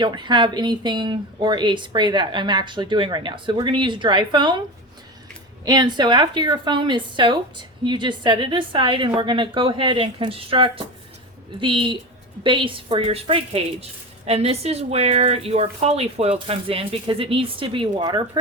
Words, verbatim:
don't have anything or a spray that I'm actually doing right now. So we're going to use dry foam. And so after your foam is soaked, you just set it aside, and we're going to go ahead and construct the base for your spray cage. And this is where your polyfoil comes in, because it needs to be waterproof.